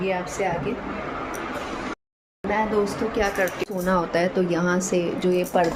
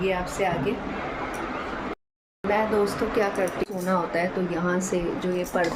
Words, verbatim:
ये आपसे आगे मैं दोस्तों क्या करती हूँ, सोना होता है तो यहाँ से जो ये पर्दा